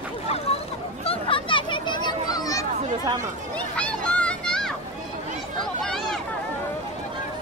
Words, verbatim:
疯狂在天天见过了，四十三嘛。你看我呢，你看我。